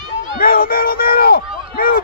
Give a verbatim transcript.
Middle, middle, middle! Middle!